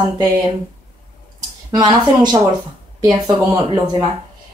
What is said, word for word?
bastante... me van a hacer mucha bolsa, pienso como los demás.